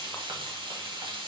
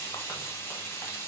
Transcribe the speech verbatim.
(no speech)